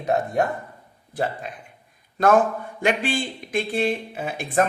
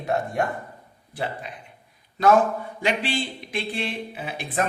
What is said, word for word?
हटा दिया जाता है। Now let B take a example.